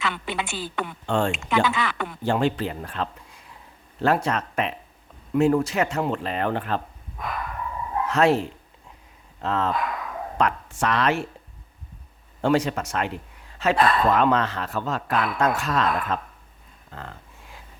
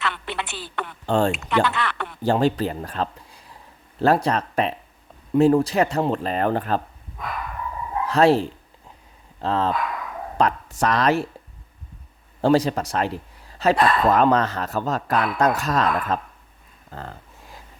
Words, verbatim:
ทำเปลี่ยนบัญชีปุ่มเอ่ยการตั้งค่าปุ่มยังไม่เปลี่ยนนะครับหลังจากแตะเมนูแชททั้งหมดแล้วนะครับให้ปัดซ้ายเออไม่ใช่ปัดซ้ายดิให้ปัดขวามาหาคำว่าการตั้งค่านะครับ